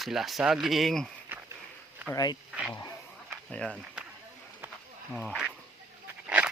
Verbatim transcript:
sila saging. Alright. Oh. Ayan. Oh.